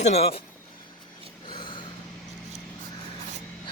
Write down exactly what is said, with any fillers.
enough.